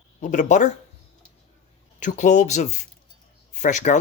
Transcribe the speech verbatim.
little bit of butter, two cloves of fresh garlic.